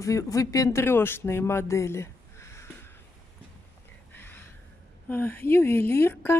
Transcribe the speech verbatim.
выпендрёшные модели. Ювелирка.